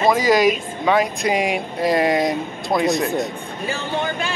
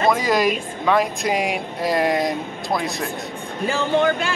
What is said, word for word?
twenty-eight, nineteen, and twenty-six. No more back.